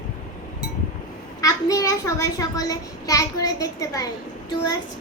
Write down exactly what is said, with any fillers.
আপনারা সবাই সকলে ট্রাই করে দেখতে পারেন। Two x